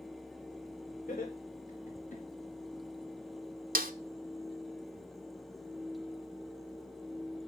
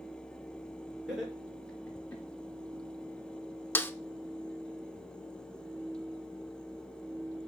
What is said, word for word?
Get it?